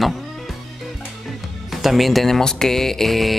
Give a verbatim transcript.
¿no? También tenemos que